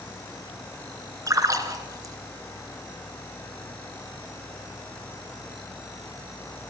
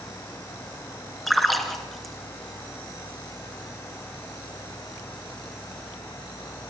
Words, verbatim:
(no speech)